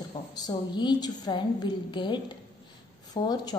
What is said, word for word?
So each friend will get four chocolates.